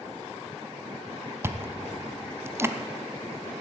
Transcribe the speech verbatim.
(no speech)